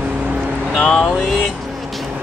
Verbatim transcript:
Nolly.